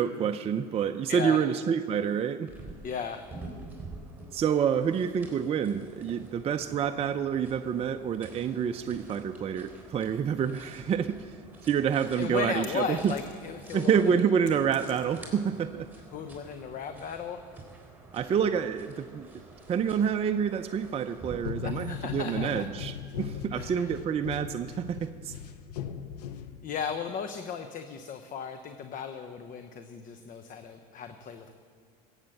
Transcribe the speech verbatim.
question, but you said yeah. you were in a Street Fighter, right? Yeah. So, uh, who do you think would win? You, the best rap battler you've ever met, or the angriest Street Fighter player player you've ever met? If you were to have them go at each what? other. Like, it, it would win in a rap battle. Who would win in a rap battle? I feel like, I, depending on how angry that Street Fighter player is, I might have to give him an edge. I've seen him get pretty mad sometimes. Yeah, well, the motion can only take you so far. I think the battler would win because he just knows how to how to play with